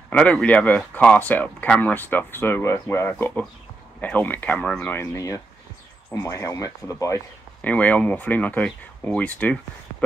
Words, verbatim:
And I don't really have a car setup camera stuff, so uh, well, I've got a, a helmet camera, haven't I, in the uh, on my helmet for the bike. Anyway, I'm waffling like I always do.